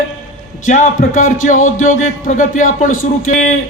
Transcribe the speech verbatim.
ज्या प्रकारची औद्योगिक प्रगती आपण सुरू केली,